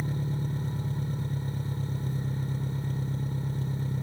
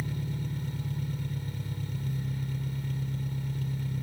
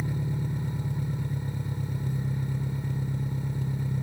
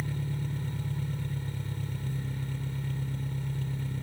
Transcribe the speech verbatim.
(no speech)